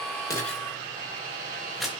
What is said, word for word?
(no speech)